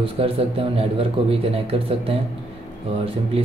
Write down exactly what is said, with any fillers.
use कर सकते हैं और नेटवर्क को भी कनेक्ट कर सकते हैं और सिंपली